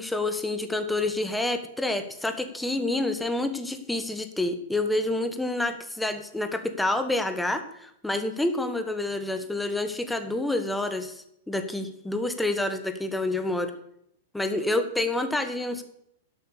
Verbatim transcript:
show assim de cantores de rap, trap, só que aqui em Minas é muito difícil de ter. Eu vejo muito na cidade, na capital, B H, mas não tem como ir pra Belo Horizonte. Belo Horizonte fica a duas horas daqui, duas, três horas daqui da onde eu moro. Mas eu tenho vontade de ir uns